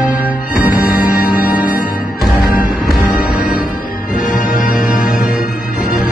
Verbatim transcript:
(no speech)